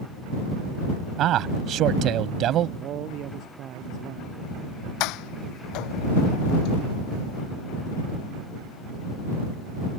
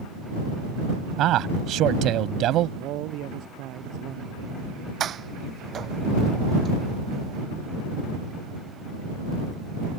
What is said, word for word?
Ah, short-tailed devil. All the others cried as one.